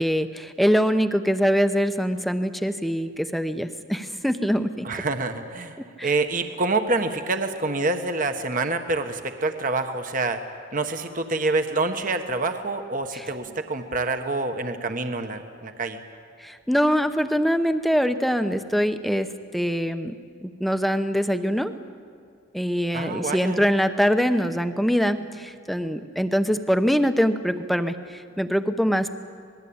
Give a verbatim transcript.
que él lo único que sabe hacer son sándwiches y quesadillas, eso es lo único. Eh, ¿y cómo planificas las comidas de la semana, pero respecto al trabajo? O sea, no sé si tú te lleves lonche al trabajo o si te gusta comprar algo en el camino, en la en la calle. No, afortunadamente ahorita donde estoy, este, nos dan desayuno y, Ah, eh, si entro en la tarde nos dan comida. Enton entonces, por mí no tengo que preocuparme. Me preocupo más